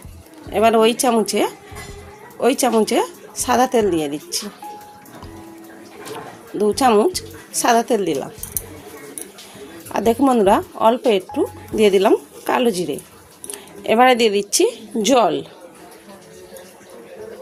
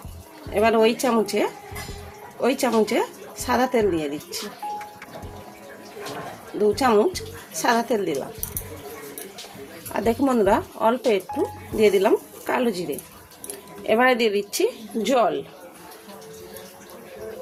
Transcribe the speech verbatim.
এবার ওই চামচে ওই চামচে সাদা তেল দিয়ে দিচ্ছি, দু চামচ সাদা তেল দিলাম। আর দেখুন বন্ধুরা, অল্প একটু দিয়ে দিলাম কালো জিরে। এবারে দিয়ে দিচ্ছি জল।